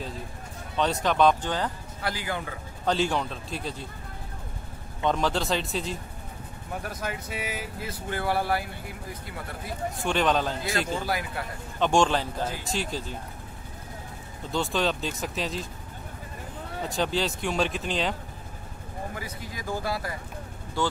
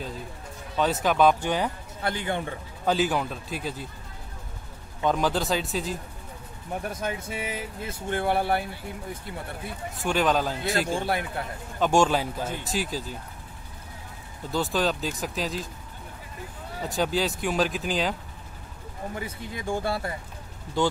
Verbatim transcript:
जी। और इसका बाप जो है अली काउंटर, अली काउंटर, ठीक है जी। और मदर साइड से जी, मदर साइड से ये सूर्य वाला लाइन इसकी मदर थी, सूर्य वाला लाइन, ठीक है, अबोर लाइन का है, अबोर लाइन का है, ठीक है जी। तो दोस्तों आप देख सकते हैं जी। अच्छा भैया इसकी उम्र कितनी है? उम्र इसकी ये दो दांत है, दो